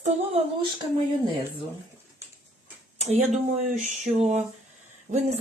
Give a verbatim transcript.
Столова ложка майонезу. Я думаю, що ви не